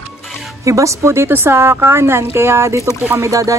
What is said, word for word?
ibas po dito sa kanan, kaya dito po kami dadaan.